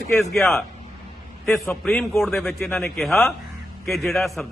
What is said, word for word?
case ਗਿਆ ਤੇ supreme court ਦੇ ਵਿੱਚ ਇਹਨਾਂ ਨੇ ਕਿਹਾ ਕਿ ਜਿਹੜਾ